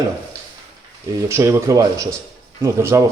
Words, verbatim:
Якщо я викриваю щось, ну, держава